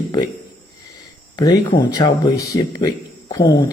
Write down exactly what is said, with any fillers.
倍，ပရိခွန်၆倍၈倍ခွန်